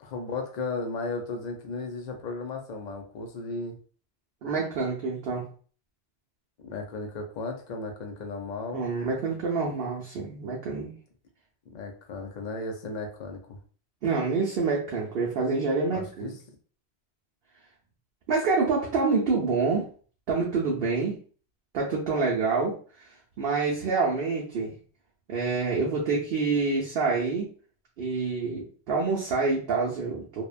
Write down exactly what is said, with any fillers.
Robótica, mas eu tô dizendo que não existe a programação, mas é um curso de Mecânica, então. mecânica quântica, mecânica normal, Hum, mecânica normal, sim. Mecânica. mecânica, né? Ia ser mecânico. Não, nem ser mecânico, eu ia fazer engenharia Acho que mecânica. isso. Mas, cara, o papo tá muito bom, tá muito tudo bem, tá tudo tão legal, mas realmente é, eu vou ter que sair e para almoçar e tal. Eu tô